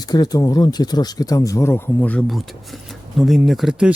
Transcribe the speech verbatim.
В відкритому ґрунті трошки там з горохом може бути. Ну він не критичний.